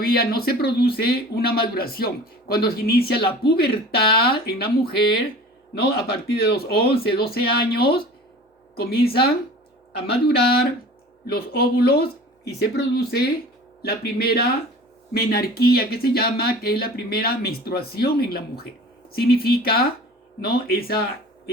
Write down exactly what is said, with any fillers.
todavía no se produce una maduración. Cuando se inicia la pubertad en la mujer, ¿no? A partir de los once, doce años, comienzan a madurar los óvulos y se produce la primera menarquía, que se llama, que es la primera menstruación en la mujer. Significa, ¿no? Esa